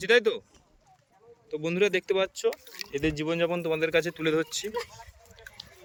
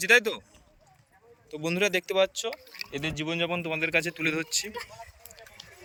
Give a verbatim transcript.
তাই তো তো বন্ধুরা দেখতে পাচ্ছ এদের জীবনযাপন তোমাদের কাছে তুলে ধরছি।